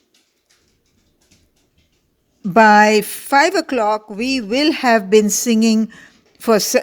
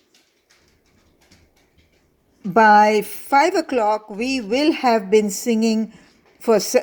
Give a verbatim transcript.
By five o'clock, we will have been singing for